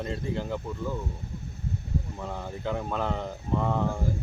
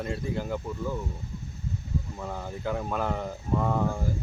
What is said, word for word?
అనేది గంగాపూర్లో మన అధికారం మన మా